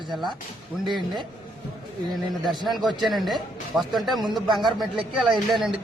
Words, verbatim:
జిల్లా ఉండి అండి నేను దర్శనానికి వచ్చానండి. వస్తుంటే ముందు బంగారు మెట్లు ఎక్కి అలా వెళ్ళానండి.